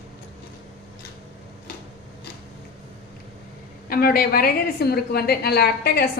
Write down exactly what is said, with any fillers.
நம்மளுடைய வரகரிசி முறுக்கு வந்து நல்லா அட்டகாசம்